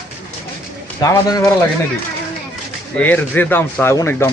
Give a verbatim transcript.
দামাদামি করা লাগে নাকি? এর যে দাম চাই অনেক দাম